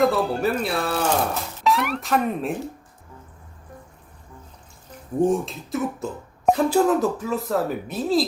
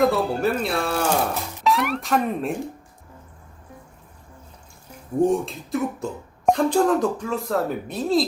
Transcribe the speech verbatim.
너 뭐 먹냐? 탄탄맨? 와, 개 뜨겁다. 삼천 원 더 플러스하면 미니